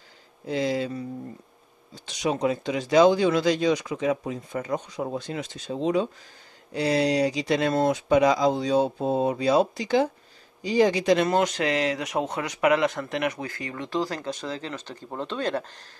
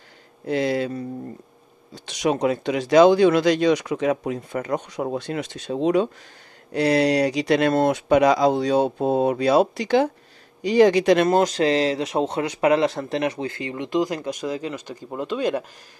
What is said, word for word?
Eh, estos son conectores de audio, uno de ellos creo que era por infrarrojos o algo así, no estoy seguro. Eh, aquí tenemos para audio por vía óptica. Y aquí tenemos eh, dos agujeros para las antenas Wi-Fi y Bluetooth en caso de que nuestro equipo lo tuviera.